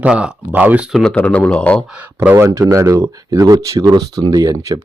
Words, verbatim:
భావిస్తున్న తరుణంలో ప్రభు అంటున్నాడు, ఇదిగో చిగురొస్తుంది అని చెప్పి.